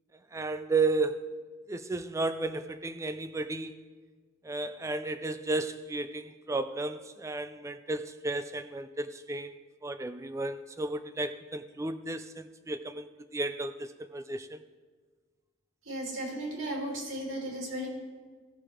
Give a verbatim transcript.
and uh, this is not benefiting anybody, uh, and it is just creating problems and mental stress and mental strain for everyone. So, would you like to conclude this since we are coming to the end of this conversation? Yes, definitely. I would say that it is very